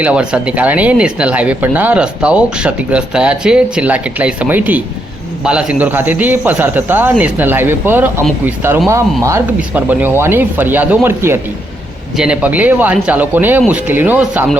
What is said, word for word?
વરસાદને કારણે national highway પરના રસ્તાઓ ક્ષતિગ્રસ્ત થયા છે। છેલ્લા કેટલાય સમયથી બાલાસિનોર ખાતેથી પસાર થતા નેશનલ હાઈવે પર અમુક વિસ્તારોમાં માર્ગ બિસ્માર બન્યો હોવાની ફરિયાદો મળતી હતી, જેને પગલે વાહન ચાલકોને મુશ્કેલીનો સામનો